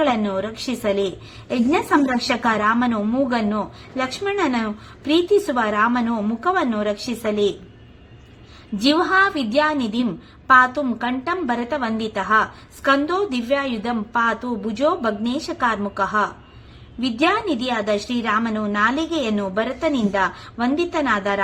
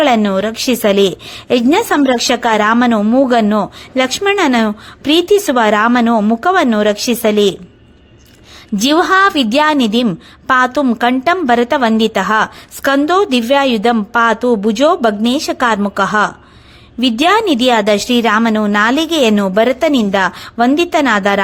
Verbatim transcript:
ಗಳನ್ನು ರಕ್ಷಿಸಲಿ. ಯಜ್ಞ ಸಂರಕ್ಷಕ ರಾಮನು ಮೂಗನ್ನು, ಲಕ್ಷ್ಮಣನು ಪ್ರೀತಿಸುವ ರಾಮನು ಮುಖವನ್ನು ರಕ್ಷಿಸಲಿ. ಜಿಹ್ವಾ ವಿದ್ಯಾನಿಧಿಂ ಪಾತುಂ ಕಂಠಂ ಭರತ ವಂದಿತಃ ಸ್ಕಂದೋ ದಿವ್ಯಾಯುಧಂ ಪಾತು ಭುಜೋ ಭಗ್ನೇಶ ಕಾರ್ಮುಕಃ. ವಿದ್ಯಾನಿಧಿಯಾದ ಶ್ರೀರಾಮನು ನಾಲಿಗೆಯನ್ನು ಭರತನಿಂದ ವಂದಿತನಾದ